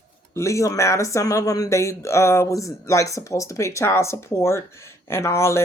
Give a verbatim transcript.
legal matters. Some of them, they uh, was like supposed to pay child support and all that.